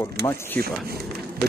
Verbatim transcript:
Much cheaper. But